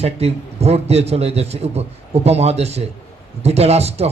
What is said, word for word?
একটি ভোট দিয়েছিল এই দেশে উপমহাদেশে দুইটা রাষ্ট্র